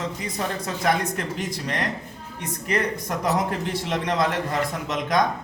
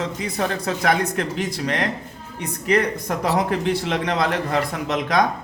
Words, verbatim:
तीस और एक सौ चालीस के बीच में इसके सतहों के बीच लगने वाले घर्षण बल का